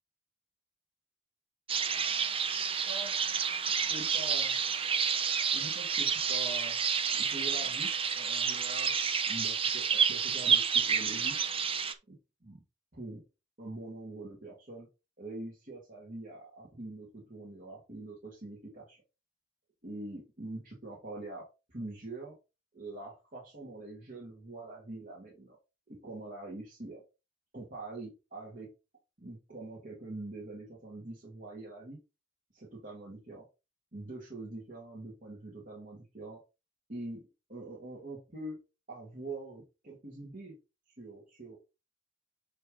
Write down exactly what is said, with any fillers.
Então, une fois que tu as joué la vie, en général, dans ce genre de technologie, pour un bon nombre de personnes, réussir sa vie a, a pris une autre tournure, a pris une autre signification. Et tu peux en parler à plusieurs, la façon dont les jeunes voient la vie là maintenant et comment la réussir, comparé avec comment quelqu'un des années soixante-dix voyait la vie, c'est totalement différent. Deux choses différentes, deux points de vue totalement différents. Et on, on- on peut avoir quelques idées sur, sur